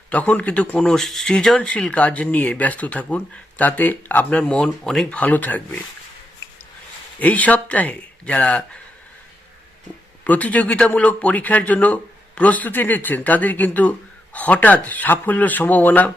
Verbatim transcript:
তখন কিন্তু কোনো সৃজনশীল কাজ নিয়ে ব্যস্ত থাকুন, তাতে আপনার মন অনেক ভালো থাকবে। এই সপ্তাহে যারা প্রতিযোগিতামূলক পরীক্ষার জন্য প্রস্তুতি নিচ্ছেন তাদের কিন্তু হঠাৎ সাফল্যের সম্ভাবনা